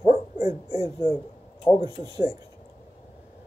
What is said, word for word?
is, is uh, August the sixth.